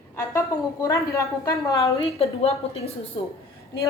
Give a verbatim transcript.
atau pengukuran dilakukan melalui kedua puting susu. Nilai